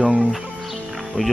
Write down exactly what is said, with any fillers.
yung